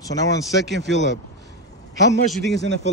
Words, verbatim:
So now we're on second fill up. How much do you think it's gonna fill